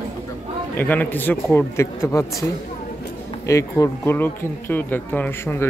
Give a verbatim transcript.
এখানে কিছু কোট দেখতে পাচ্ছি, এই কোটগুলো কিন্তু দেখতে অনেক সুন্দর।